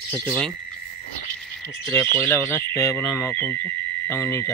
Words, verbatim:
से स्प्रे पड़ा बोले स्प्रे बोले मौक नहीं